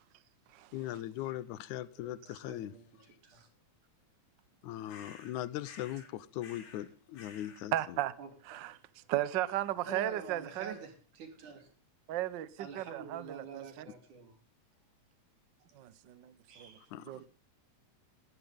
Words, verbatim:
څنګه له جوړې په خیر طبیعت ښه دی. نادر صاحب موږ پښتو وایي که دغې تاسو سترشاه خان په خیر یې سیاج خاني ټیک ټاک خیر دی شکر الحمدلله